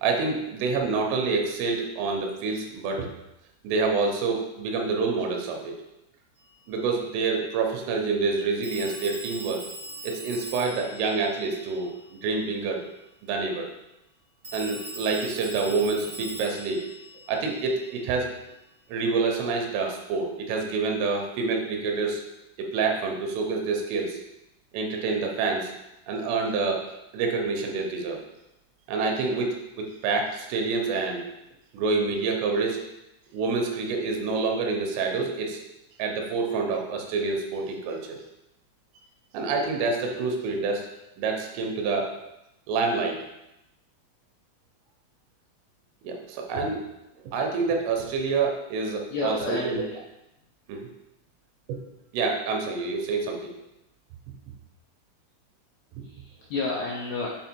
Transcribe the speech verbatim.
I think they have not only excelled on the fields, but they have also become the role models of it because their professionalism, their resilience, their teamwork, it's inspired the young athletes to dream bigger than ever. And like you said, the women's big bash league, I think it, it has revolutionized the sport. It has given the female cricketers a platform to showcase their skills, entertain the fans, and earn the recognition they deserve. And I think with, with packed stadiums and growing media coverage, women's cricket is no longer in the shadows, it's at the forefront of Australian sporting culture. And I think that's the true spirit that's, that's came to the limelight. Yeah, so and I think that Australia is Yeah, also. and Mhm. Yeah, I'm sorry, you're saying something. yeah, and uh,